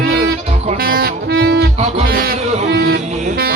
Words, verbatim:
ọkọ